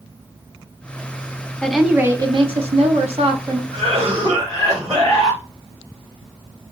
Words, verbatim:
At any rate, it makes us no worse off than...